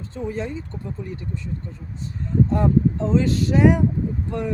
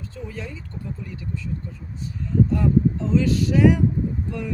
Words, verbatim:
Цього я рідко про політику щось кажу. А лише